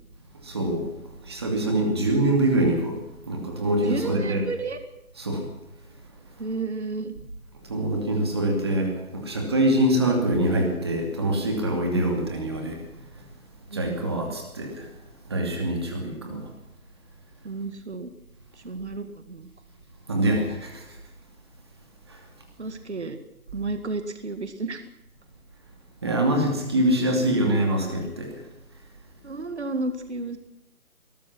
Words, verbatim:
そう、久々にじゅうねんぶりぐらいにか、なんか友達に誘10えて、年ぶりそう、うーん。友達に誘えて、なんか社会人サークルに入って楽しいからおいでよみたいに言われ、じゃあ行くわっつって、来週日曜日行くわ。うん、そう。私も入ろうかな。なんでやねん。バスケ、毎回突き指してない。いや、マジ突き指しやすいよね、バスケって。なんであんな突き指